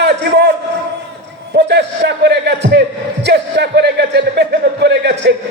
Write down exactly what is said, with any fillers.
জীবন প্রচেষ্টা করে গেছেন, চেষ্টা করে গেছেন, মেহনত করে গেছেন।